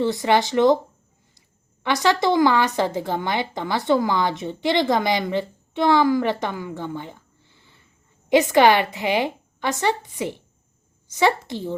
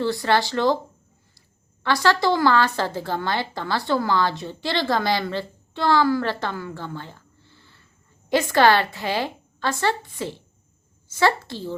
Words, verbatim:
दूसरा श्लोक। असतो मा सद्गमय तमसो मा ज्योतिर्गमय मृत्युमृतम गमय। इसका अर्थ है असत से सत की ओर